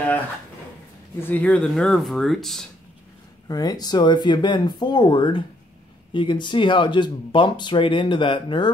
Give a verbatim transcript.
Uh, you see here the nerve roots, right? So if you bend forward, you can see how it just bumps right into that nerve.